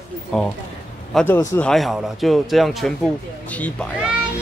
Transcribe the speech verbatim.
哦，啊，这个是还好啦，就这样全部漆白啦。